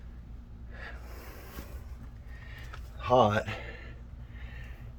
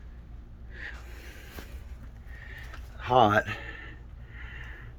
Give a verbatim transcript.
hot.